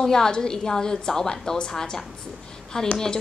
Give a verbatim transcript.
重要的就是一定要就是早晚都擦这样子，它里面就